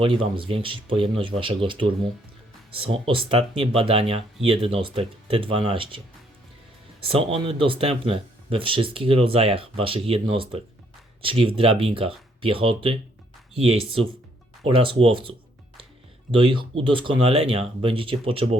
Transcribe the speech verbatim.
pozwoli Wam zwiększyć pojemność Waszego szturmu, są ostatnie badania jednostek T dwanaście. Są one dostępne we wszystkich rodzajach Waszych jednostek, czyli w drabinkach piechoty, jeźdźców oraz łowców. Do ich udoskonalenia będziecie potrzebowali